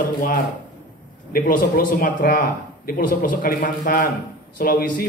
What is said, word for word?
luar, di pelosok-pelosok Sumatera, di pelosok-pelosok Kalimantan, Sulawesi,